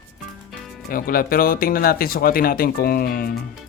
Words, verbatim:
Ewan ko lang. Pero tingnan natin, sukatin natin kung